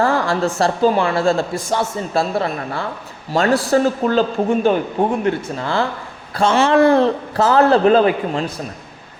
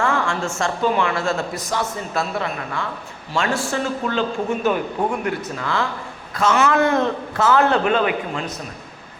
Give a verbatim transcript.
அந்த சர்ப்பமானது, அந்த பிசாசின் தந்திரம் என்னன்னா, மனுஷனுக்குள்ளே புகுந்த புகுந்துருச்சுன்னா கால் காலில் விழ வைக்கும் மனுஷனை.